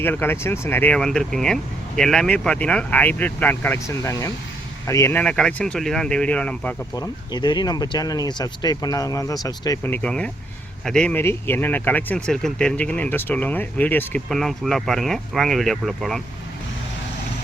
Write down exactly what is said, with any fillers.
Collections நிறைய வந்திருக்குங்க. எல்லாமே பார்த்தீங்கன்னா ஹைப்ரிட் பிளான்ட் கலெக்ஷன் தாங்க. அது என்னென்ன கலெக்ஷன் சொல்லி தான் இந்த வீடியோவில் நம்ம பார்க்க போகிறோம். இதுவரையும் நம்ம சேனலை நீங்கள் சப்ஸ்கிரைப் பண்ணாதவங்களாக தான் சப்ஸ்கிரைப் பண்ணிக்கோங்க. அதேமாரி என்னென்ன கலெக்ஷன்ஸ் இருக்குதுன்னு தெரிஞ்சுக்கணும் இன்ட்ரெஸ்ட் உள்ளவங்க வீடியோ ஸ்கிப் பண்ணாமல் ஃபுல்லாக பாருங்கள். வாங்க வீடியோக்குள்ளே போகலாம்.